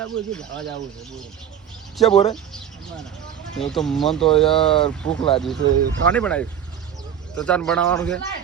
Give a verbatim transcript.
क्या बोल रहे तो मन तो यार भूख लागी છે ખાવાની બનાવી તો ચાન બનાવવાનું છે